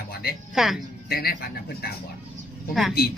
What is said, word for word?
บอดเด้ค่ะแต่ในฝันน่ะเพิ่นตาบอดผมตี